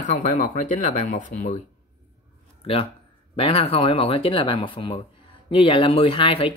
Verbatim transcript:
không phẩy một nó chính là bằng một phần mười. Được không? Bản thân không phẩy một nó chính là bằng một phần mười. Như vậy là mười hai phẩy